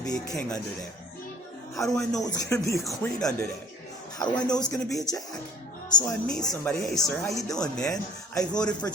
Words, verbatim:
be a king under there? How do I know it's going to be a queen under there? How do I know it's going to be a jack? So I meet somebody, hey sir, how you doing, man? I voted for